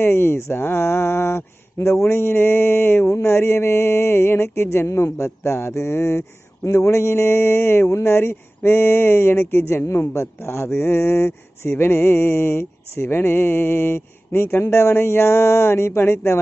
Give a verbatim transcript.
ஈசா இந்த உலகிலே உன் அறியவே எனக்கு ஜென்மம் பத்தாது, இந்த உலகிலே உன் அறிவே எனக்கு ஜென்மம் பத்தாது. சிவனே சிவனே நீ கண்டவனையா நீ படைத்தவன்